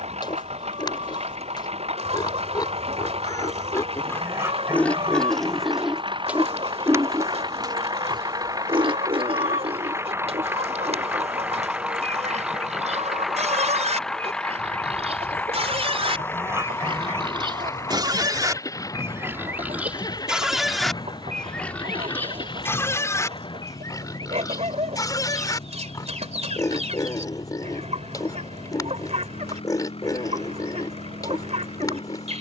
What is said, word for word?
(no speech)